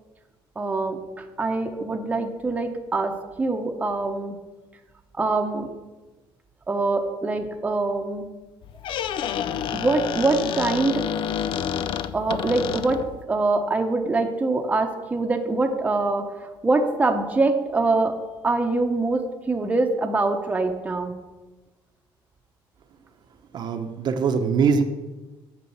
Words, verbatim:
Um, I would like to like ask you, um, um, uh, like, um, what what kind, uh, like what uh, I would like to ask you that what uh, what subject uh, are you most curious about right now? Um, that was amazing.